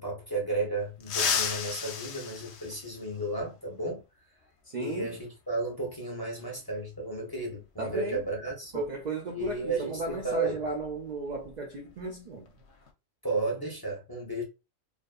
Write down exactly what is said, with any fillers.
papo que agrega um pouquinho na nossa vida, mas eu preciso indo lá, tá bom? Sim. E a gente fala um pouquinho mais mais tarde, tá bom, meu querido? Tá um grande abraço. Qualquer coisa eu tô por aqui, só mandar mensagem lá no, no aplicativo que eu respondo. Pode deixar. Um beijo.